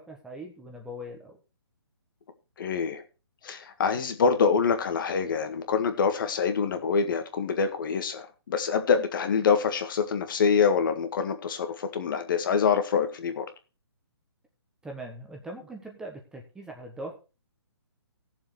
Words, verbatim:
أنا سعيد ونبوية الأول. أوكي. عايز برضه أقول لك على حاجة، يعني مقارنة دوافع سعيد والنبوية دي هتكون بداية كويسة، بس أبدأ بتحليل دوافع الشخصيات النفسية والّا المقارنة بتصرفاتهم الأحداث؟ عايز أعرف رأيك في دي برضه. تمام، أنت ممكن تبدأ بالتركيز على الدوافع